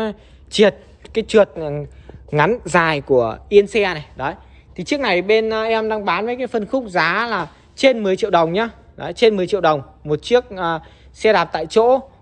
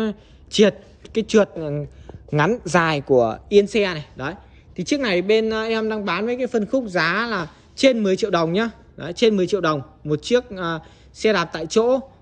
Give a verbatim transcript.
triệt cái trượt ngắn dài của yên xe này. Đấy. Thì chiếc này bên em đang bán với cái phân khúc giá là trên mười triệu đồng nhá. Đấy, trên mười triệu đồng một chiếc uh, xe đạp tại chỗ